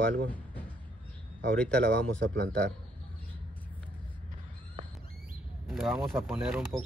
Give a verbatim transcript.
algo. Ahorita la vamos a plantar. Le vamos a poner un poco